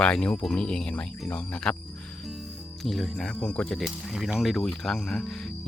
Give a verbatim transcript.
ปลายนิ้วผมนี่เองเห็นไหมพี่น้องนะครับนี่เลยนะผมก็จะเด็ดให้พี่น้องได้ดูอีกครั้งนะ